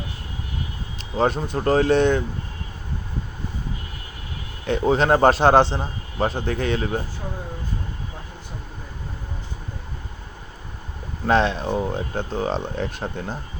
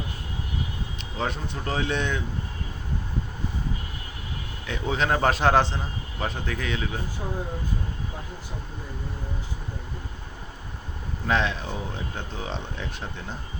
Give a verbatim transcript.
ওর সময় ছোটো হইলে ওইখানে বাসা আর আছে না, বাসা দেখে এলিবে না, ও একটা তো একসাথে না।